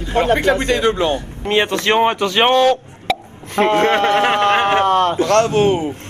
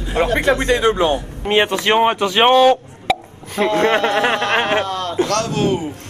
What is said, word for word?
Alors pique la bouteille de blanc. Mi, attention, attention. Ah, bravo.